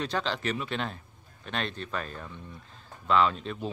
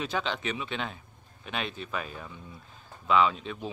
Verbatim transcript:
Tôi chắc đã kiếm được cái này. Cái này thì phải um, vào những cái vùng